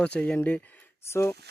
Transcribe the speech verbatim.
చేయండి. సో